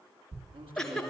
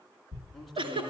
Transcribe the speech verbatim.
Okay.